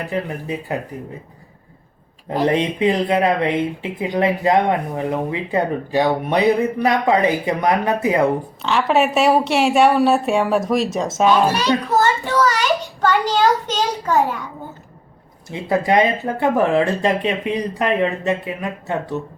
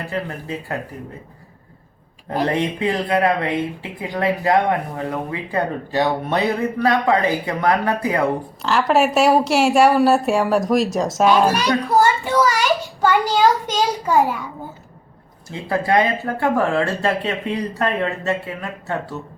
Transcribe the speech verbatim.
છે ને દેખાતી હોય એટલે એ ફીલ કરાવે. એ ટિકિટ લઈને જવાનું એટલે હું વિચારું જ જાઉં. મયુરીત ના પાડે કે માર નથી આવું. આપણે તો એવું ક્યાંય જવું નથી, અમે ભૂઈ જાવ સારું ખોટું હોય પણ એવું ફીલ કરાવે. એ તો જાય એટલે ખબર, અડધા કે ફીલ થાય અડધા કે નથી થતું.